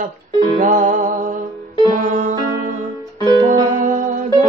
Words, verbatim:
Ga, ma, pa, ga.